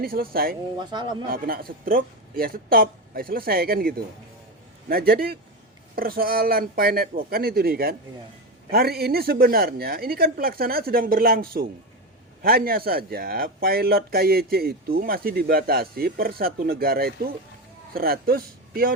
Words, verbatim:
ini selesai. Oh, wassalam lah. Nah, kena stroke ya stop, ya selesai kan gitu. Nah, jadi persoalan Pi Network kan itu nih kan. Iya. Hari ini sebenarnya ini kan pelaksanaan sedang berlangsung. Hanya saja pilot K Y C itu masih dibatasi per satu negara itu seratus pion.